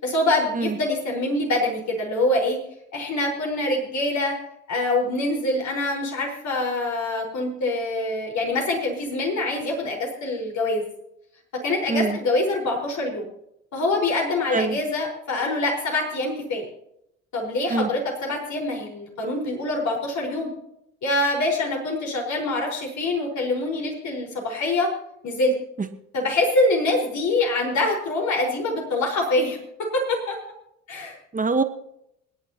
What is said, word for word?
بس هو بقى إمم. بيفضل يسمّم لي بدني كده، اللي هو إيه، إحنا كنا رجالة آآ وبننزل أنا مش عارفة كنت يعني مثلًا كان في زميلنا عايز ياخد إجازة الجواز، فكانت إجازة إمم. الجواز أربعتاشر يوم، فهو بيقدّم على حلو. الإجازة فقال له: "لأ سبعة أيام كفاية." طَب ليه إمم. حضرتك سبعة أيام؟ ما هي القانون بيقول أربعتاشر يوم. يا باشا أنا كنت شغّال ما أعرفش فين وكلموني ليلة الصباحية نزلت. فباحس إن الناس دي عندها تروما قديمة بتطلّعها فيّا. ما هو